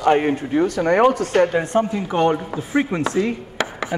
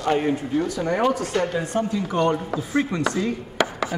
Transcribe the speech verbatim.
I introduced, and I also said there is something called the frequency, and